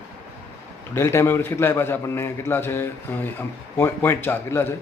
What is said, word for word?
તો ડેલ્ટા એમ એવરેજ કેટલા આપ્યા છે આપણને? કેટલા છે? પોઈન્ટ ચાર કેટલા છે?